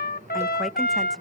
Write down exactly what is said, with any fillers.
I'm quite content to